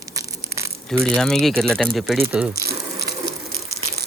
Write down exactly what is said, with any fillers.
જોડી જામી ગઈ કેટલા ટાઈમથી પડી તો